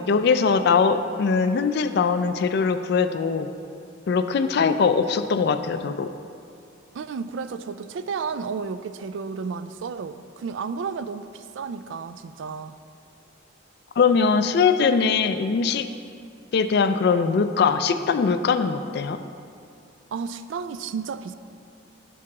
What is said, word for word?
여기서 나오는 현지에서 나오는 재료를 구해도 별로 큰 차이가 없었던 것 같아요, 저도. 음, 그래서 저도 최대한 어, 여기 재료를 많이 써요. 그냥 안 그러면 너무 비싸니까, 진짜. 그러면 스웨덴의 음식에 대한 그런 물가, 식당 물가는 어때요? 아, 식당이 진짜 비싸.